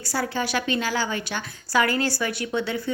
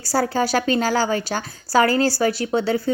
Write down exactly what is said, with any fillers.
एकसारख्या अशा पिना लावायच्या, साडी नेसवायची, पदर फिर